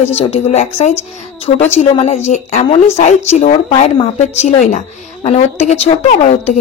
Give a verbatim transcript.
হয়েছে চটিগুলো এক সাইজ ছোট ছিল, মানে যে এমনই সাইজ ছিল ওর পায়ের মাপের ছিলই না, মানে ওর থেকে ছোট আবার ওর থেকে